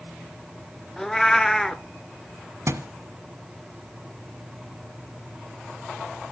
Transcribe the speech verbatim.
(no speech)